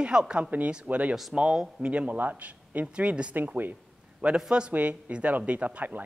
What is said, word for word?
We help companies, whether you're small, medium, or large, in three distinct ways, where the first way is that of data pipeline.